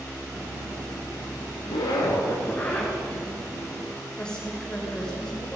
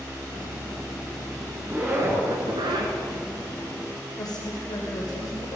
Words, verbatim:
Merci beaucoup, Mademoiselle.